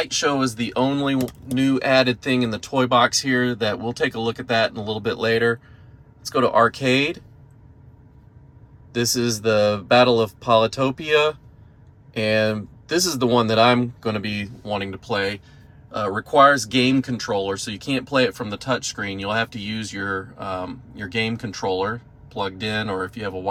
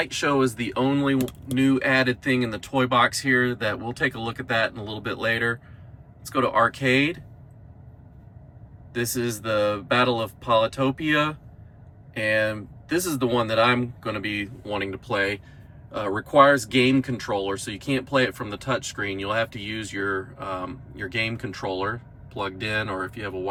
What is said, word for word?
Light show is the only new added thing in the toy box here that we'll take a look at that in a little bit later. Let's go to arcade. This is the Battle of Polytopia, and this is the one that I'm going to be wanting to play. Uh, requires game controller, so you can't play it from the touch screen. You'll have to use your um, your game controller plugged in, or if you have a